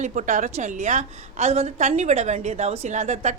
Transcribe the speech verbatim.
போட்டு அரைச்சோம் இல்லையா, அது வந்து தண்ணி விட வேண்டியது அவசியம் இல்லை. அந்த தக்காளி